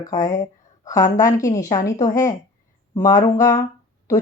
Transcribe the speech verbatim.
रखा है। खानदान की निशानी तो है, मारूंगा तो